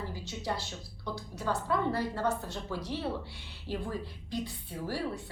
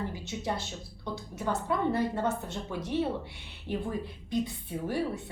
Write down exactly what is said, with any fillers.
Відчуття, що от для вас правильно, навіть на вас це вже подіяло, і ви підстілилися.